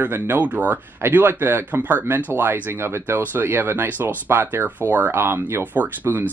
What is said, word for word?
than no drawer. I do like the compartmentalizing of it though, so that you have a nice little spot there for um, you know, fork, spoons,